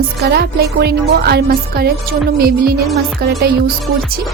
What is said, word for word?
Mascara apply করে নিব। আর মাস্কারার জন্য মেবলিনের মাস্কারাটা ইউজ করছি।